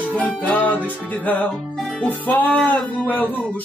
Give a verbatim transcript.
vontades que lhe dão o fado é luz